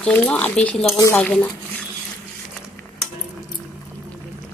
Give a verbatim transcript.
জন্য আর বেশি লবণ লাগে না।